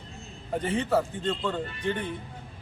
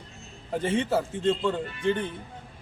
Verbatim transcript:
ਅਜਿਹੀ ਧਰਤੀ ਦੇ ਉੱਪਰ ਜਿਹੜੀ